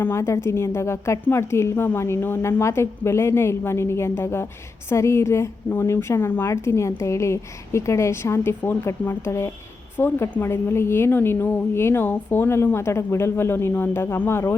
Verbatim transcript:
ಮಾತಾಡ್ತೀನಿ ಅಂದಾಗ ಕಟ್ ಮಾಡ್ತೀವಿ ಇಲ್ವಮ್ಮ ನೀನು, ನನ್ನ ಮಾತಿಗೆ ಬೆಲೆನೇ ಇಲ್ವಾ ನಿನಗೆ ಅಂದಾಗ ಸರಿ ಇರೇ ಒಂದು ನಿಮಿಷ ನಾನು ಮಾಡ್ತೀನಿ ಅಂತ ಹೇಳಿ ಈ ಕಡೆ ಶಾಂತಿ ಫೋನ್ ಕಟ್ ಮಾಡ್ತಾಳೆ. ಫೋನ್ ಕಟ್ ಮಾಡಿದ್ಮೇಲೆ ಏನೋ ನೀನು ಏನೋ ಫೋನಲ್ಲೂ ಮಾತಾಡೋಕ್ಕೆ ಬಿಡಲ್ವಲ್ಲೋ ನೀನು ಅಂದಾಗ ಅಮ್ಮ ರೋ